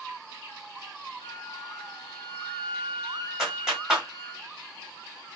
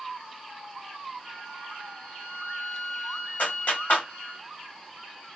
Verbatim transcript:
(no speech)